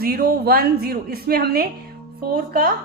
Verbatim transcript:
zero one zero, इसमें हमने four का